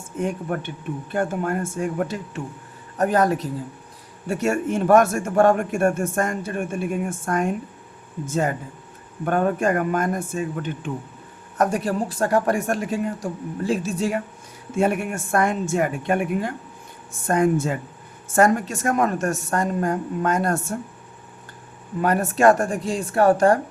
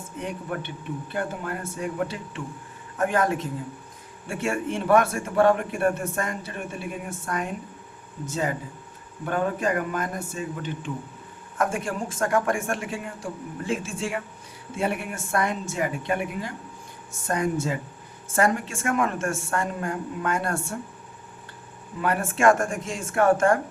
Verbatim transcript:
एक बटे टू, क्या होता है माइनस एक बटे टू। अब यहाँ लिखेंगे, देखिए इन्वर्स है तो बराबर किधर होते हैं साइन जेड होते, लिखेंगे साइन जेड बराबर क्या आएगा माइनस एक बटे टू। अब देखिए मुख्य शाखा परिसर लिखेंगे तो लिख दीजिएगा, तो यहाँ लिखेंगे साइन जेड, क्या लिखेंगे साइन जेड। साइन में किसका मान होता है, साइन में माइनस माइनस क्या होता है, देखिए इसका होता है